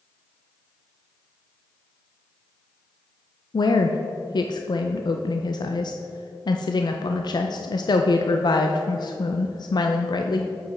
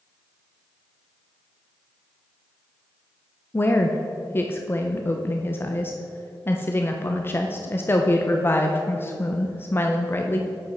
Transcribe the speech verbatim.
"Where?" he exclaimed, opening his eyes, and sitting up on the chest, as though he had revived from a swoon, smiling brightly.